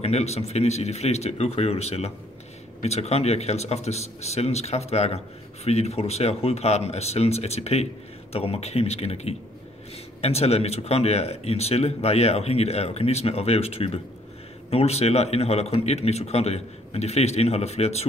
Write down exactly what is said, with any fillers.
organel, som findes i de fleste eukaryote celler. Mitokondrier kaldes oftest cellens kraftværker, fordi de producerer hovedparten af cellens A T P, der rummer kemisk energi. Antallet af mitokondrier i en celle varierer afhængigt af organisme og vævstype. Nogle celler indeholder kun ét mitokondrie, men de fleste indeholder flere